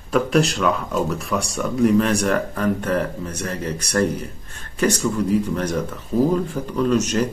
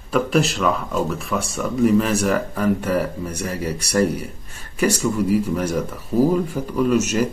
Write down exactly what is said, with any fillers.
طب تشرح أو بتفسر لماذا أنت مزاجك سيء. كيسك فوديت ماذا تقول، فتقول له جيت